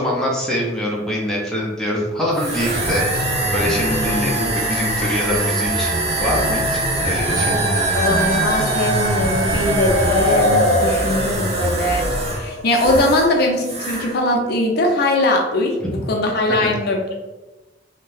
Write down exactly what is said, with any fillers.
zamanlar sevmiyorum, bayı nefret ediyorum falan deyip de böyle şimdi dinlediğin bir müzik türü ya da müzik var mı hiç? Öyle bir şey. Inanılmaz keyifliydi. Böyle düşündüm böyle. Yani o zaman da benim için türkü falan iyiydi. Hala iyi. Bu konuda hala aynı.